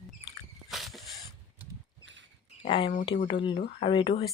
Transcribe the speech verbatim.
এয়া এমুঠি ডলিলোঁ আৰু এইটো হৈছে